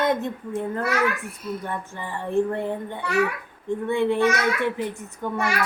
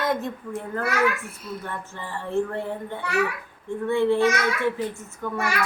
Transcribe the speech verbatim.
ఇప్పుడు ఎన్నో పెట్టించుకుంటా అట్లా ఇరవై ఏళ్ళ ఇరవై వేలు అయితే పెట్టించుకోమని